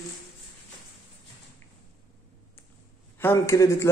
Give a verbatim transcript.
hem krediler